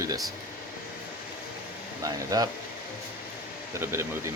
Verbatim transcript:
Do this. Line it up. A little bit of moving